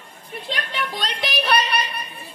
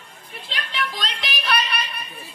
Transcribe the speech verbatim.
কিছু একটা বলতেই হয়।